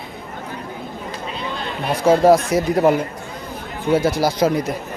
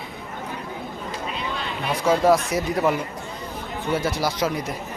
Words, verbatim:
ভাস্কর দা save দিতে পারলো। সুরজ যাচ্ছে লাস্ট শট নিতে।